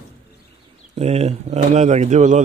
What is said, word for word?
Uh, I don't know if I can do a lot